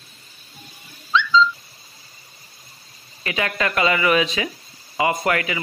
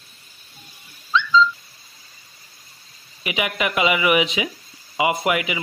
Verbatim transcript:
এটা একটা কালার রয়েছে অফ হোয়াইটের